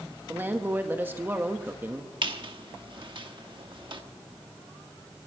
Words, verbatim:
The landlord let us do our own cooking.